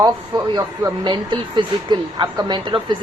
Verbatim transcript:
of your mental physical, आपका mental और physical